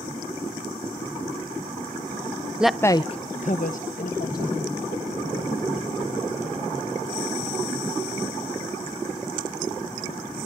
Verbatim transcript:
Let bake. Covered in hot oil.